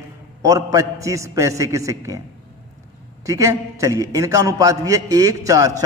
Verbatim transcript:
और पच्चीस पैसे के सिक्के हैं। ठीक है, चलिए इनका अनुपात भी है एक चार चार